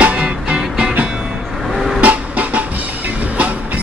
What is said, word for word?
(no speech)